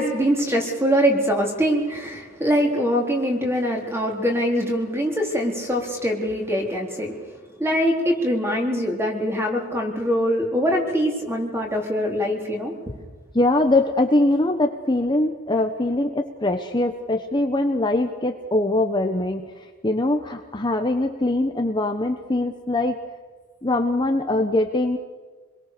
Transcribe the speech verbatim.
has been stressful or exhausting, like walking into an organized room brings a sense of stability, I can say. Like it reminds you that you have a control over at least one part of your life, you know. Yeah, that I think you know that feeling uh, feeling is precious, especially when life gets overwhelming. You know, h- having a clean environment feels like someone uh, getting